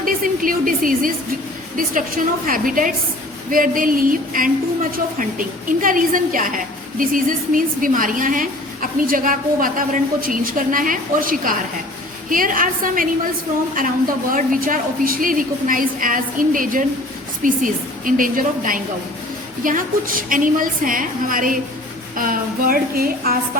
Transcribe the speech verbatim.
These include diseases, destruction of habitats where they live and too much of hunting. इनका reason क्या है? Diseases means बीमारियां हैं, अपनी जगह को, वातावरण को चेंज करना है, और शिकार है. Here are some animals from around the world which are officially recognized as endangered species, in danger of dying out. यहाँ कुछ एनिमल्स हैं हमारे वर्ल्ड के आसपास